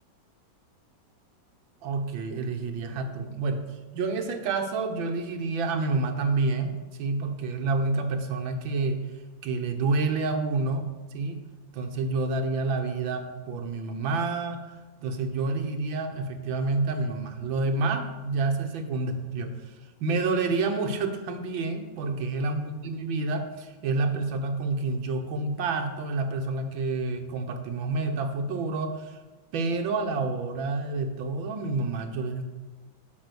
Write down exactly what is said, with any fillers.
Ok, elegirías a tú. Bueno, yo en ese caso, yo elegiría a mi mamá también, ¿sí? Porque es la única persona que, que le duele a uno, ¿sí? Entonces yo daría la vida por mi mamá. Entonces yo elegiría efectivamente a mi mamá. Lo demás ya es secundario. Me dolería mucho también porque es el amor de mi vida, es la persona con quien yo comparto, es la persona que compartimos metas, futuro, pero a la hora de todo, mi mamá, yo